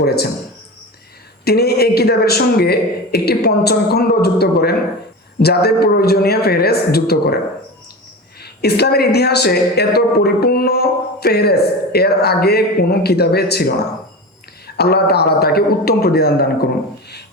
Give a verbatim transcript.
করেছেন। তিনি এই কিতাবের সঙ্গে একটি পঞ্চম খণ্ড যুক্ত করেন, যাতে প্রয়োজনীয় ফেহরেস যুক্ত করেন। ইসলামের ইতিহাসে এত পরিপূর্ণ ফেহরেস এর আগে কোনো কিতাবে ছিল না। আল্লাহ তাআলা তাকে উত্তম প্রতিদান দান করুন।